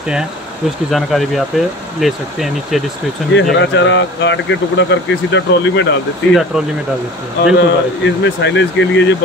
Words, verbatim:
हैं तो उसकी जानकारी भी आप ले सकते हैं। नीचे डिस्क्रिप्शन में हरा चारा काट के टुकड़ा करके सीधा ट्रॉली में डाल देती है, सीधा ट्रॉली में डाल देते हैं। बिल्कुल इसमें साइलेज के लिए